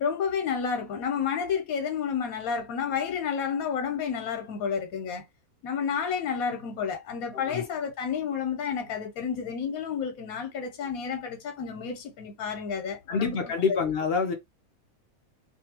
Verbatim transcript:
ரொம்பவே நல்லாருக்கும். நம்ம மனதிற்கு எதன் மூலமா நல்லா இருக்கும்னா, வயிறு நல்லா இருந்தா உடம்பே நல்லா இருக்கும் போல இருக்குங்க. நம்ம நாளே நல்லா இருக்கும் போல. அந்த பழைய ம். சாத தண்ணி மூலம் தான் எனக்கு அது தெரிஞ்சது. நீங்களும் உங்களுக்கு நாள் கிடைச்சா, நேரம் கிடைச்சா கொஞ்சம் முயற்சி பண்ணி பாருங்க அத. கண்டிப்பா, உடம்புக்கு நல்லது. கண்டிப்பாங்க. அதாவது